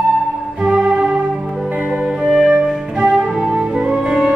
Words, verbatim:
(no speech)